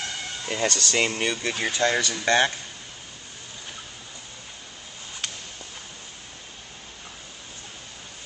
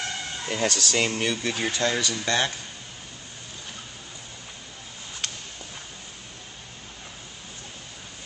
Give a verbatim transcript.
It has the same new Goodyear tires in back.